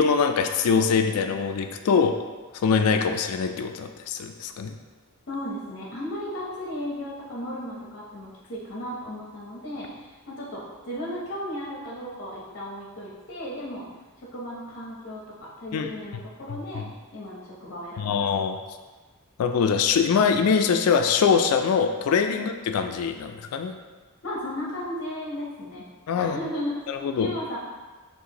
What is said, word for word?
のなんか必要性みたいなものでいくとそんなにないかもしれないっていうことだったりするんですかね。そうですね、あんまりがっつり営業とかノルマとかあってもきついかなと思ったので、まあ、ちょっと自分の興味あるかどうかは一旦置いといて、でも職場の環境とかという面のところで今の職場を選びました。ああ、なるほど。じゃあし今イメージとしては商社のトレーニングっていう感じなんですかね。まあそんな感じですね。ああ、なるほど。